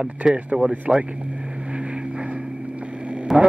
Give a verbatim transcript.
and a taste of what it's like.